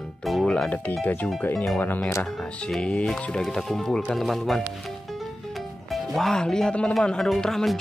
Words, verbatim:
Betul, ada tiga juga ini yang warna merah. Asik, sudah kita kumpulkan teman-teman. Wah, lihat teman-teman, ada Ultraman